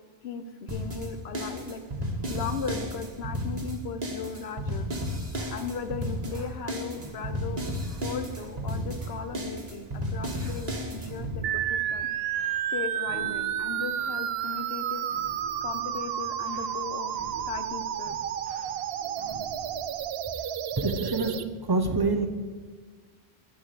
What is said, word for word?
keeps gamers alive like longer because matchmaking was slow larger. And whether you play Halo, Brazil, Forza, or just Call of Duty, a cross-play ensures the ecosystem stays vibrant, and this helps competitive, competitive and the co-op titles thrive. PlayStation has crossplay in